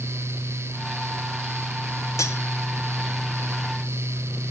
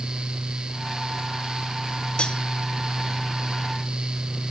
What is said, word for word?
(no speech)